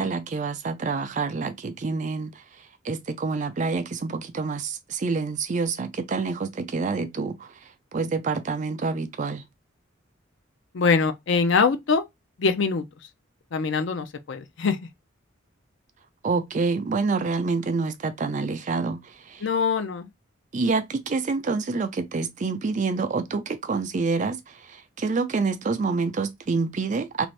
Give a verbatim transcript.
a la que vas a trabajar, la que tienen este, como la playa, que es un poquito más silenciosa, ¿qué tan lejos te queda de tu, pues, departamento habitual? Bueno, en auto, diez minutos. Caminando no se puede. Ok, bueno, realmente no está tan alejado. No, no. ¿Y a ti qué es entonces lo que te está impidiendo o tú qué consideras que es lo que en estos momentos te impide